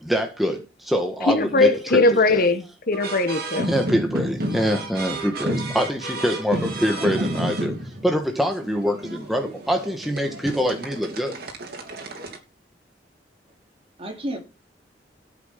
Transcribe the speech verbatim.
that good. So Peter I would Brady, make a trip Peter Brady. There. Peter Brady, too. Yeah, Peter Brady. Yeah, uh, who cares? I think she cares more about Peter Brady than I do. But her photography work is incredible. I think she makes people like me look good. I can't